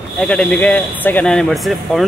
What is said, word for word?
academy के second anniversary